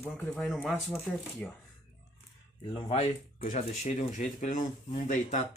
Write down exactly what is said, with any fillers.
O banco ele vai no máximo até aqui, ó. Ele não vai, eu já deixei de um jeito para ele não, não deitar